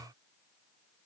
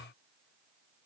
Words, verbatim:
(no speech)